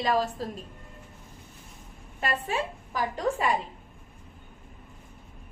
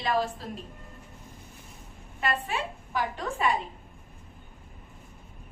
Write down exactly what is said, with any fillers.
ఇలా వస్తుంది టసర్ పట్టు శారీ.